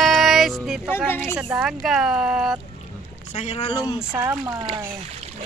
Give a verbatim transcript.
Guys, dito kami sa dagat. Sa Hiralong Samar.